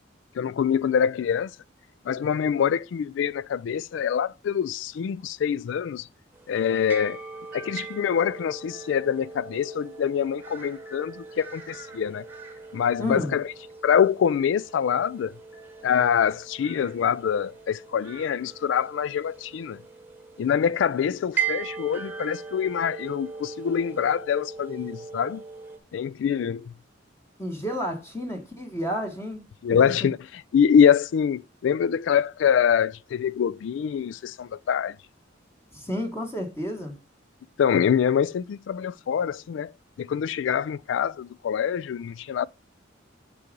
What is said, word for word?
que eu não comia quando era criança, mas uma memória que me veio na cabeça é lá pelos cinco, seis anos, é, aquele tipo de memória que não sei se é da minha cabeça ou da minha mãe comentando o que acontecia, né? Mas, hum. basicamente, para eu comer salada, as tias lá da, da escolinha misturavam na gelatina. E na minha cabeça eu fecho o olho e parece que eu, eu consigo lembrar delas fazendo isso, sabe? É incrível. Em gelatina? Que viagem, hein? Gelatina. E, e assim, lembra daquela época de T V Globinho, Sessão da Tarde? Sim, com certeza. Então, minha mãe sempre trabalhou fora, assim, né? E quando eu chegava em casa do colégio, não tinha nada